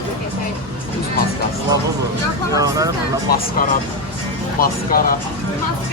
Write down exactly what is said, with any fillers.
Buz maskarası var mı bu? Ya, maskara. Maskara.